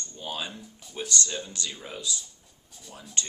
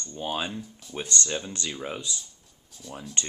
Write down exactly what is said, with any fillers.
one with seven zeros. One, two.